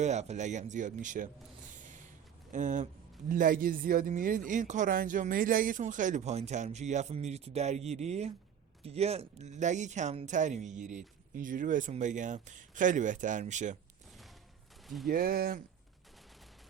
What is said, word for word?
دفعه لگم زیاد میشه. لگ زیادی میرید این کار انجام میدید لگتون خیلی پایین تر میشه. یه دفعه میرید تو درگیری دیگه لگ کمتری میگیرید. اینجوری بهتون بگم خیلی بهتر میشه دیگه.